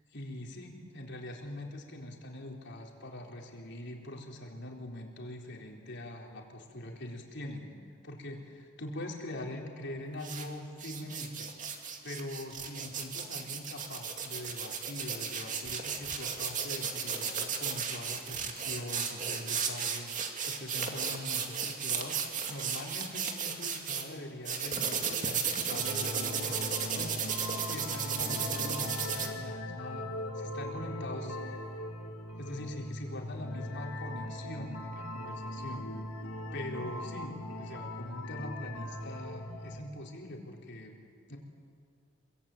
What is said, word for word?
Y sí, en realidad son mentes que no están educadas para recibir y procesar un argumento diferente a la postura que ellos tienen. Porque tú puedes crear en- creer en algo firmemente, pero si encuentras a alguien capaz de debatir o de rebatir eso que tú acabas de decir y de otro con toda la precisión, con todo el detalle, te presenta un argumento estructurado, normalmente esa mente educada debería de aceptarlo de alguna forma. Entonces, si están conectados a la misma, si están conectados, es decir, si, si guardan la misma conexión en la conversación. Pero sí, o sea, como un terraplanista es imposible porque